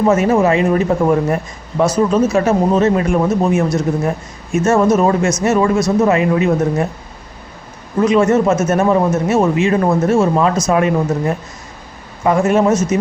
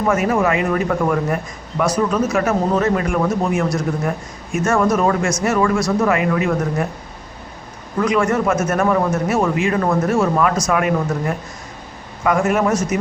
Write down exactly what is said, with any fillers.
பார்த்திங்கன்னா ஒரு ஐநூறு அடி பக்கம் வருங்க. பஸ் ரூட் வந்து கரெக்டாக முந்நூறு மீட்டரில் வந்து பூமி அமைச்சிருக்குதுங்க. இதான் வந்து ரோடு பேஸுங்க. ரோடு பேஸ் வந்து ஒரு ஐநூறு அடி வந்துருங்க. உள்ளுக்குள்ள பார்த்திங்கன்னா ஒரு பத்து தென்னை மரம் வந்துருங்க. ஒரு வீடுன்னு வந்துரு, ஒரு மாட்டு சாலைன்னு வந்துருங்க. பக்கத்துலாம் வந்து சுற்றி